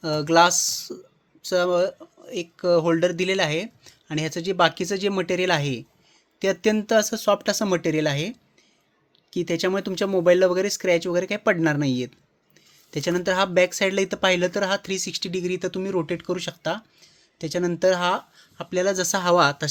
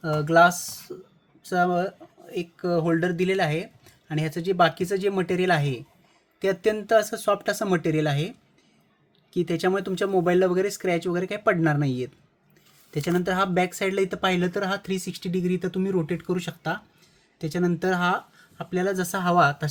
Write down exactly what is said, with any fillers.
ग्लासचा एक होल्डर दिलेला आहे आणि ह्याचं जे बाकीचं जे मटेरियल आहे ते अत्यंत असं सॉफ्ट असं मटेरियल आहे की त्याच्यामुळे तुमच्या मोबाईलला वगैरे स्क्रॅच वगैरे काही पडणार नाही आहेत. त्याच्यानंतर हा बॅक साईडला इथं पाहिलं तर हा थ्री सिक्स्टी डिग्री इथं तुम्ही रोटेट करू शकता. त्याच्यानंतर हा आपल्याला जसा हवा तसा